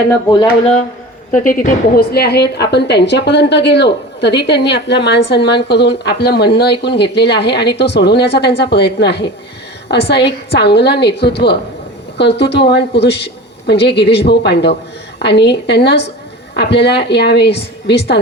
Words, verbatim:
त्यांना बोलावलं तर ते तिथे पोहोचले आहेत. आपण त्यांच्यापर्यंत गेलो तरी त्यांनी आपला मान सन्मान करून आपलं म्हणणं ऐकून घेतलेलं आहे आणि तो सोडवण्याचा त्यांचा प्रयत्न आहे. असं एक चांगलं नेतृत्व कर्तृत्ववान पुरुष म्हणजे गिरीश भाऊ पांडव आणि त्यांनाच आपल्याला यावेळेस वीस तारखेला